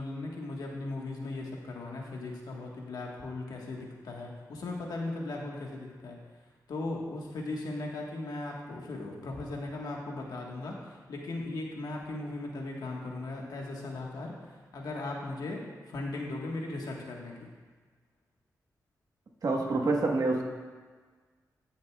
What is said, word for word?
ना कि मुझे अपनी मूवीज़ में ये सब करवाना है, फिजिक्स का बहुत ही, ब्लैक होल कैसे दिखता है, उस समय पता नहीं था ब्लैक होल कैसे दिखता है। तो उस फिजिशियन ने कहा कि मैं आपको, फिर प्रोफेसर ने कहा मैं आपको बता दूंगा, लेकिन ये मैं आपकी मूवी में तभी काम करूंगा एज ए सलाहकार अगर आप मुझे फंडिंग दोगे मेरी रिसर्च करने की। अच्छा, उस प्रोफेसर ने उस